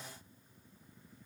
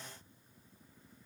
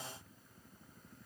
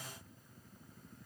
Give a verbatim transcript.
(no speech)